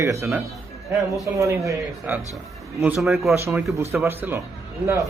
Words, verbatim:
গেছে না? হ্যাঁ, মুসলমানই হয়ে গেছে। আচ্ছা, মুসলমানি করার সময় কি বুঝতে পারছিল না?